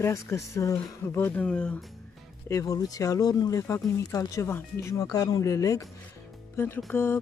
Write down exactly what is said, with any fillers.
crească, să văd în evoluția lor, nu le fac nimic altceva, nici măcar un le leg, pentru că